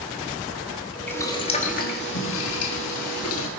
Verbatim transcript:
(no speech)